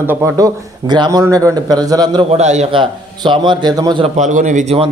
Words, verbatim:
దాంతో పాటు గ్రామంలో ఉన్నటువంటి ప్రజలందరూ కూడా ఈ యొక్క సోమవారి తీర్థమోత్సవంలో పాల్గొని విజయవంతం